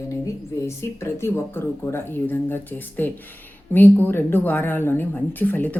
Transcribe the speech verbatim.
అనేది వేసి ప్రతి ఒక్కరూ కూడా ఈ విధంగా చేస్తే మీకు రెండు వారాల్లోనే మంచి ఫలితం